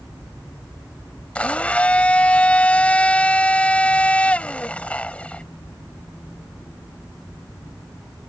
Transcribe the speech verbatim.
(no speech)